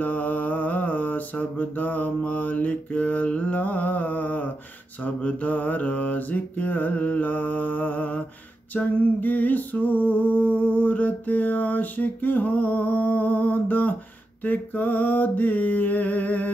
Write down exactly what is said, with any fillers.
सब दा मालिक अल्लाह, सब दा राज़िक अल्लाह। चंगी सूरत आशिक होंदा ते कादिए